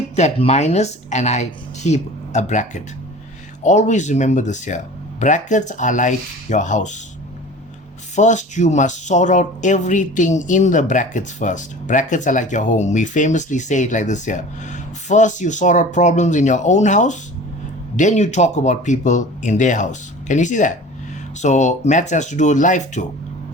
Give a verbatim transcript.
that minus and I keep a bracket. Always remember this here. Brackets are like your house. First, you must sort out everything in the brackets first. Brackets are like your home. We famously say it like this here. First, you sort out problems in your own house. Then you talk about people in their house. Can you see that? So maths has to do with life too.